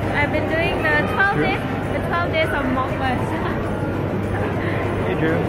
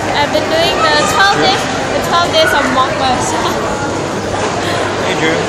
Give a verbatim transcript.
I've been doing the twelve days, the twelve days of mockbus. Hey Drew.